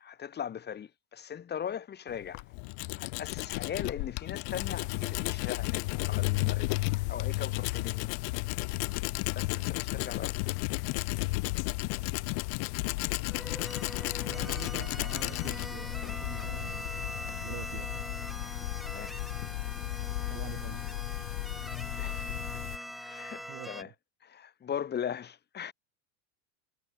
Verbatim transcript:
هتطلع بفريق بس انت رايح مش راجع، هتأسس حياة لأن في ناس تانية هتيجي تعيش هناك على المريخ أو أي كوكب تاني، بس انت مش ترجع الأرض. تمام. بار بالأهل.